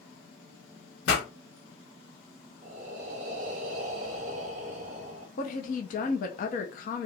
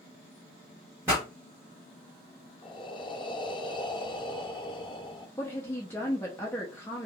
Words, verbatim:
What had he done but utter common